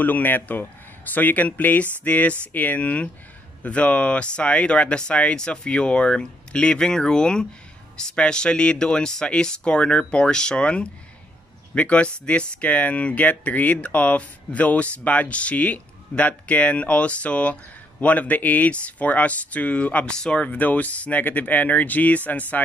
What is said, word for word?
tulong neto. So you can place this in the side or at the sides of your living room, especially doon sa east corner portion, because this can get rid of those bad chi. That can also one of the aids for us to absorb those negative energies and